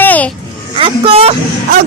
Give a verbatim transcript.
Ako,